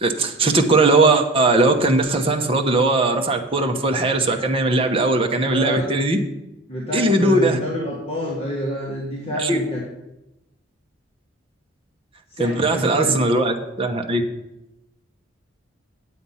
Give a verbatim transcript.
شفت الكرة اللي هو اللي هو كان دخل فيها انفراد، اللي هو رفع الكرة من فوق الحارس وبعد كده نعمل اللاعب الاول وبعد كده نعمل اللاعب التاني دي. ايه بتاعت الهدوء ده؟ دوري الابطال، ايوه. لا دي فعلا ايوه. كانت كان بيلعب في ساعتها كان الارسنال الوقت ده، ايوه.